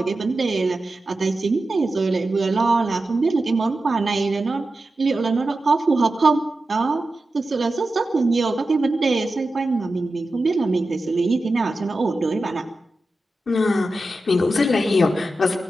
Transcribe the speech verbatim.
cái vấn đề là, à, tài chính này, rồi lại vừa lo là không biết là cái món quà này là nó liệu là nó đã có phù hợp không? Đó, thực sự là rất rất là nhiều các cái vấn đề xoay quanh mà mình mình không biết là mình phải xử lý như thế nào cho nó ổn được ấy bạn ạ. Ờ, mình cũng rất là hiểu và